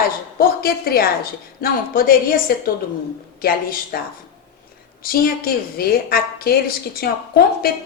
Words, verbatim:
Por que triagem? Não, poderia ser todo mundo que ali estava. Tinha que ver aqueles que tinham a competência